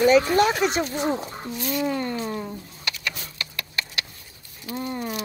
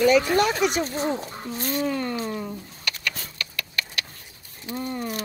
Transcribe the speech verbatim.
Lekker lachen zo vroeg. Mm. Mm.